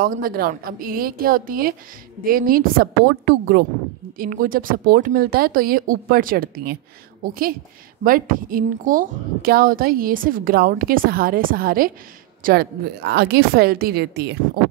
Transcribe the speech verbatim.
On the ground. अब ये क्या होती है, they need support to grow. इनको जब सपोर्ट मिलता है तो ये ऊपर चढ़ती हैं, ओके। बट इनको क्या होता है, ये सिर्फ ग्राउंड के सहारे सहारे चढ़ आगे फैलती रहती है।